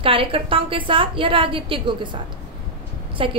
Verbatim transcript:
कार्यकर्ताओं के साथ या राजनीतिज्ञों के साथ। सेकेंड